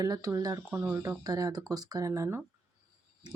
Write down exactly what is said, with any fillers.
ಎಲ್ಲ ತುಳಿದಾಡ್ಕೊಂಡು ಹೊರಟೋಗ್ತಾರೆ. ಅದಕ್ಕೋಸ್ಕರ ನಾನು